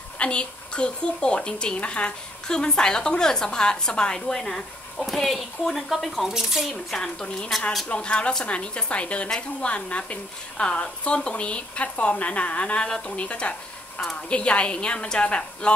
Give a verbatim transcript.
อันนี้คือคู่โปรดจริงๆนะคะคือมันใส่แล้วต้องเดินสบายสบายด้วยนะโอเคอีกคู่นึงก็เป็นของวินซี่เหมือนกันตัวนี้นะคะรองเท้าลักษณะนี้จะใส่เดินได้ทั้งวันนะเป็นส้นตรงนี้แพลตฟอร์มหนาๆนะแล้วตรงนี้ก็จะใหญ่ๆอย่างเงี้ยมันจะแบบ